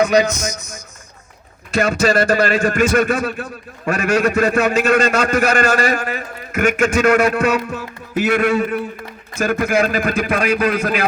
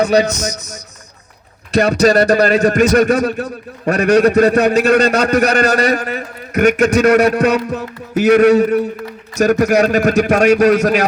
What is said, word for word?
Captain and manager please welcome. വളരെ വേഗത്തിലെത്താം. നിങ്ങളുടെ നാട്ടുകാരനാണ്. ക്രിക്കറ്റിനോടൊപ്പം ഈ ഒരു ചെറുപ്പക്കാരനെ പറ്റി പറയുമ്പോൾ തന്നെ